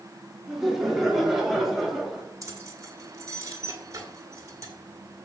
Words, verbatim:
(no speech)